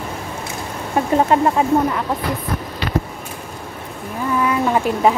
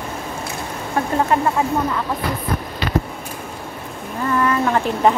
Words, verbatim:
Maglakad-lakad muna ako sis. Ayan, mga tindahan.